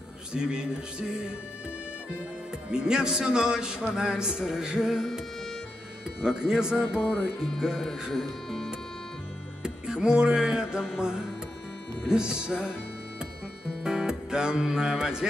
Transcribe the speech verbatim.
Жди меня, жди. Меня всю ночь фонарь сторожил в окне забора и гаражи, и хмурые дома, леса. Там на воде